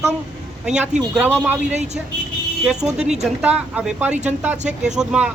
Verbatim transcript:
રકમ અહીંયાથી ઉઘરાવવામાં આવી રહી છે. કેશોદની જનતા, આ વેપારી જનતા છે કેશોદમાં